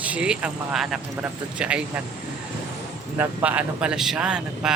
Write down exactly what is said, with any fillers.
Si ang mga anak ni Madam Tutsi ay nag nagpaano pala siya, nagpa